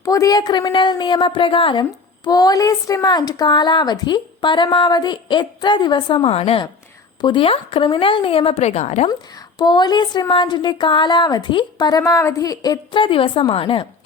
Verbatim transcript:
പുതിയ ക്രിമിനൽ നിയമപ്രകാരം police remand കാലാവധി പരമാവധി എത്ര ദിവസമാണ്? പുതിയ ക്രിമിനൽ നിയമപ്രകാരം പോലീസ് റിമാൻഡിന്റെ കാലാവധി പരമാവധി എത്ര ദിവസമാണ്?